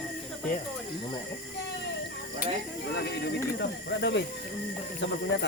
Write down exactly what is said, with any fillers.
Mamaya ko. Wala, wala kayo inumit dito. Wala daw, be. Sama ko nata.